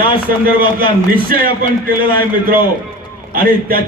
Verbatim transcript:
त्या संदर्भातला निश्चय आपण केलेला आहे मित्र आणि त्या